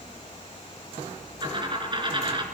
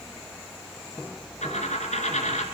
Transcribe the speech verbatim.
(no speech)